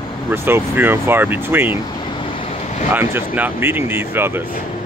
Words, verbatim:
were so few and far between, I'm just not meeting these others.